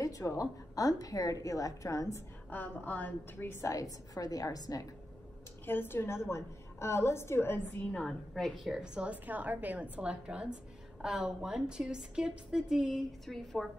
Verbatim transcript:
individual unpaired electrons um, on three sides for the arsenic. Okay, let's do another one. Uh, let's do a xenon right here. So let's count our valence electrons. Uh, one, two, skips the D, three, four,